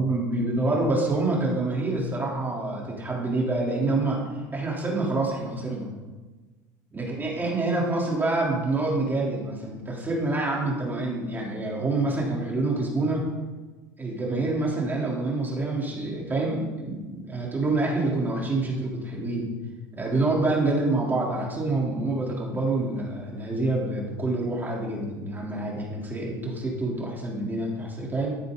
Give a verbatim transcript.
هم بي بيتغاظوا بس هم كجماهير الصراحة تتحب ليه بقى؟ لإن هم إحنا خسرنا خلاص إحنا خسرنا، لكن إ إحنا هنا في مصر بقى بنقعد نجادل مثلًا، أنت خسرنا لا يا عم أنت ما يعني هم مثلًا كانوا يعلنوا كسبونا، الجماهير مثلًا الأهلي أو الجماهير المصرية مش فاهم، هتقول لهم لأ إحنا اللي كنا وحشين مش أنتم اللي كنتم حلوين، آآ بنقعد بقى نجادل مع بعض، على عكسهم هم هم بيتقبلوا ال الهزيمة ب بكل روح عادي جدًا، يا عم عادي إحنا كس أنتم كسبتوا أنتم أحسن مننا أنتم أحسن فاهم؟